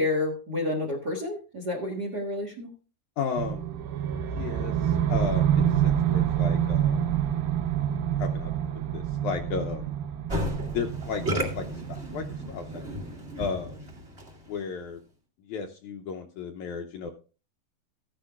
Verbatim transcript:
Share with another person? Is that what you mean by relational? Um, yes, um, in a sense where it's like, um, how can I put this? Like, um, there, like, it's like a spouse, like a spouse, actually. Um, where yes, you go into marriage, you know,